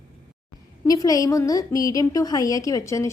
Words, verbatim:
ഇനി ഫ്ലെയിം ഒന്ന് medium to high ആക്കി വെച്ചതിന്